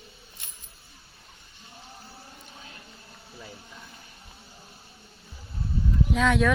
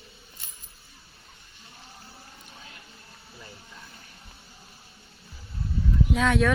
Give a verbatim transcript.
อะไรต่างหญ้าเยอะ